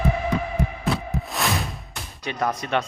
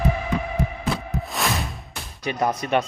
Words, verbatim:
যে দাসি দাস